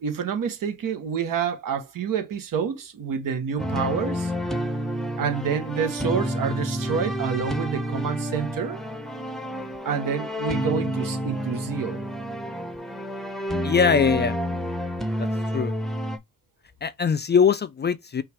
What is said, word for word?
if I'm not mistaken, we have a few episodes with the new powers, and then the swords are destroyed along with the command center, and then we go into into Zeo. Yeah, yeah, yeah. That's true. A- And Zio was a great se-